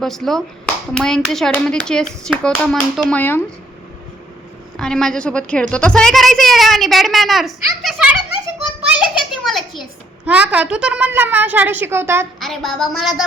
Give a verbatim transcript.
बसलो. तर मयंकच्या शाळेमध्ये चेस शिकवता म्हणतो मयंक आणि माझ्यासोबत खेळतो. तसं नाही करायचं येड्यावानी, बॅड मॅनर्स. आमच्या शाळेत नाही शिकवत, पहिलेच येते मला चेस. हा का? तू तर म्हणला मला शाळेत शिकवतात. अरे बाबा मला